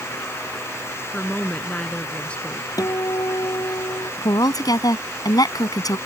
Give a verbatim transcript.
For a moment, neither of them spoke. We're all together, and let Cook until